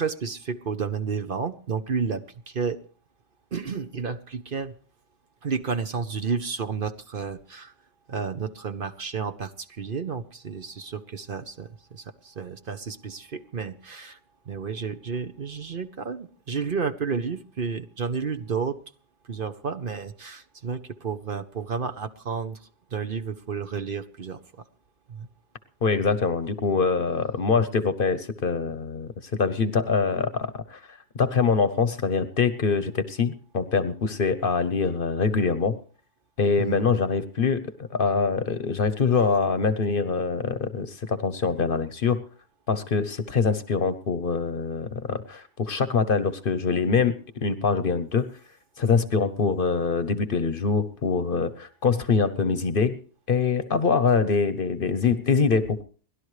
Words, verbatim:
très spécifique au domaine des ventes. Donc lui, il appliquait, il appliquait les connaissances du livre sur notre euh, euh, notre marché en particulier. Donc c'est c'est sûr que ça, ça, c'est ça, c'est c'est assez spécifique, mais mais oui, j'ai j'ai j'ai quand même j'ai lu un peu le livre, puis j'en ai lu d'autres plusieurs fois, mais c'est vrai que pour euh, pour vraiment apprendre d'un livre, il faut le relire plusieurs fois. Oui, exactement. Du coup, euh, moi, je développais cette, euh, cette habitude d'a- euh, d'après mon enfance, c'est-à-dire dès que j'étais petit, mon père me poussait à lire euh, régulièrement. Et Mhm. maintenant, j'arrive plus à, j'arrive toujours à maintenir euh, cette attention vers la lecture parce que c'est très inspirant pour, euh, pour chaque matin lorsque je lis même une page ou bien deux. C'est très inspirant pour euh, débuter le jour, pour euh, construire un peu mes idées et avoir euh, des, des, des, des idées pour